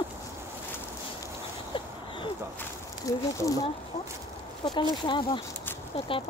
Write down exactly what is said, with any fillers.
有个什么？哦，我刚才啥吧？我干吧。